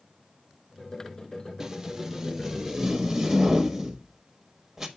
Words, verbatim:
(no speech)